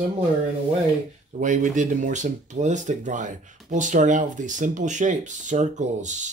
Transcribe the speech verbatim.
similar in a way, the way we did the more simplistic drawing. We'll start out with these simple shapes, circles,